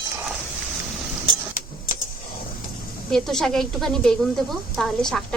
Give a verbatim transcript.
তেতো শাকে একটুখানি বেগুন দেবো, তাহলে শাকটা